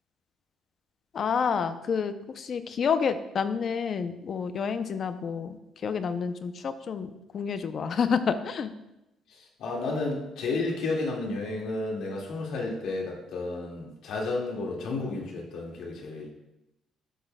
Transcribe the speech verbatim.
아, 그 혹시 기억에 남는 뭐 여행지나 뭐 기억에 남는 좀 추억 좀 공유해 줘 봐. 아, 나는 제일 기억에 남는 여행은 내가 스무 살 때 갔던 자전거로 전국 일주였던 기억이 제일